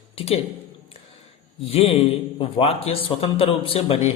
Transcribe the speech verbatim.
ठीक है, ये वाक्य स्वतंत्र रूप से बने